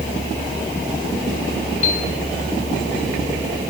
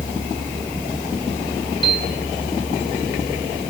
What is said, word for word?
(no speech)